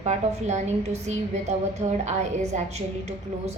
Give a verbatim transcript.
Part of learning to see with our third eye is actually to close